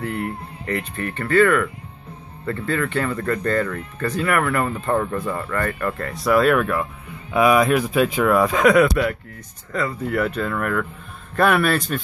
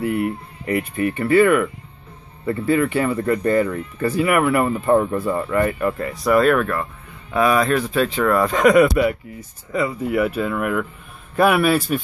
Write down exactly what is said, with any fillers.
the H P computer. The computer came with a good battery, because you never know when the power goes out, right? Okay, so here we go. Uh, here's a picture of back east of the uh, generator. Kind of makes me